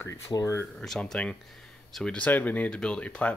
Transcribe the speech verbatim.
concrete floor or something. So we decided we needed to build a platform